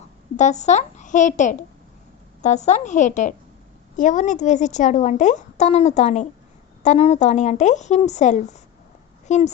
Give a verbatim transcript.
The sun hated. The sun hated. ఎవరిని ద్వేషించాడు అంటే తనను తానే. తనను తానే అంటే హిమ్సెల్ఫ్. హిమ్సెల్ఫ్